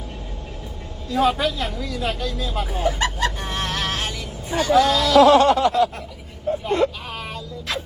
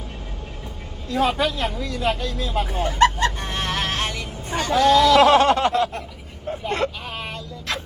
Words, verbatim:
อีหอดเพชรอย่างนี้เนี่ยก็อีเมฆบักหลอดอาเลน